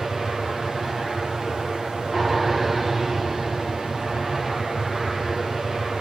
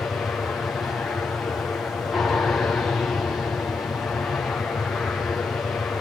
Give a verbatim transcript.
(no speech)